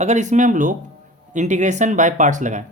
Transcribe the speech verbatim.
अगर इसमें हम लोग इंटीग्रेशन बाय पार्ट्स लगाएं